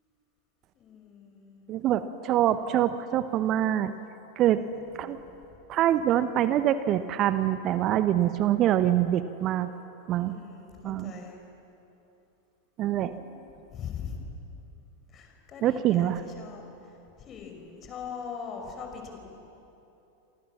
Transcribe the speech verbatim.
นี่คือแบบชอบชอบชอบเขามากเกิดถ้าถ้าย้อนไปน่าจะเกิดทันแต่ว่าอยู่ในช่วงที่เรายังเด็กมากมั้งอ่าเข้าใจนั่นแหละก็แล้วดีนะถิงล่ะที่ชอบถิงชอบชอบบีที